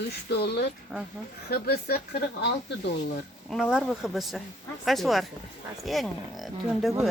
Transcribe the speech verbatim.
üç dolar. Hıbısı kırk altı dolar. Onalar bu hıbısı. Kaç var? En tündeki.